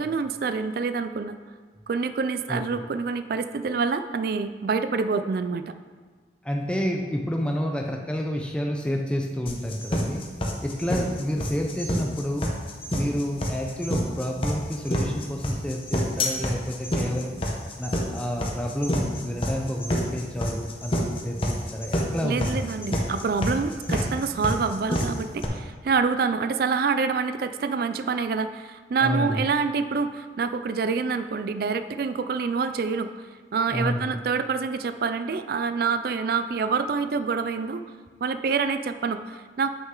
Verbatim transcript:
ఉంచుతారు ఎంత లేదనుకున్నా. కొన్ని కొన్ని సార్లు కొన్ని కొన్ని పరిస్థితుల వల్ల అది బయట పడిపోతుందనమాట. అంటే ఇప్పుడు మనం రకరకాలుగా విషయాలు షేర్ చేస్తూ ఉంటాం కదండీ! ఇట్లా మీరు షేర్ చేసినప్పుడు మీరు యాక్చువల్‌గా ఒక ప్రాబ్లమ్‌కి సొల్యూషన్ కోసం షేర్ చేస్తారా? లేకపోతే కేవలం నా ఆ ప్రాబ్లమ్ వినడానికి ఒక వింటే చాలు అని షేర్ చేస్తారా? ఎట్లా లేదు ఉంటుంది? లేదండి. ఆ ప్రాబ్లమ్ ఖచ్చితంగా సాల్వ్ అవ్వాలి కాబట్టి నేను అడుగుతాను. అంటే సలహా అడగడం అనేది ఖచ్చితంగా మంచి పనే గదా! నాను అవునండి. ఎలా అంటే ఇప్పుడు నాకొకటి జరిగిందనుకోండి డైరెక్ట్‌గా ఇంకొకళ్ళని ఇన్వాల్వ్ చేయను. ఆహ్, ఎవరితోనో అవునండి. థర్డ్ పర్సన్‌కి చెప్పాలంటే ఆహ్, నాతో నాకు ఎవరితో అయితే గొడవయిందో వాళ్ళ పేరనేది చెప్పను. నాకు